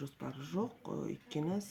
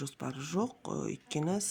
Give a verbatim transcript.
жоспар жоқ, өйткені